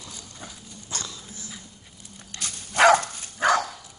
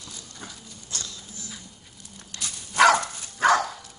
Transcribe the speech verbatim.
(no speech)